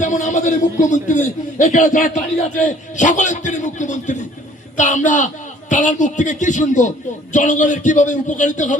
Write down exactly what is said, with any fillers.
যেমন আমাদের মুখ্যমন্ত্রী এখানে যারা দাঁড়িয়ে আছে সকলের তিনি মুখ্যমন্ত্রী, তা আমরা তার মুখ থেকে কি শুনবো? জনগণের কিভাবে উপকারিত হবে